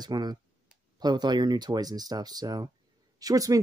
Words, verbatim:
want to play with all your new toys and stuff. So, short, sweet,